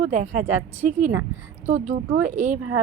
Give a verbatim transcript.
দেখা যাচ্ছে কি না। তো দুটো এভাবে